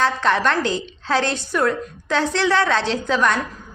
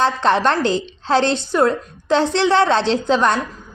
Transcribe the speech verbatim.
Kalbande, Harish सूळ, तहसीलदार Rajesh Chavan,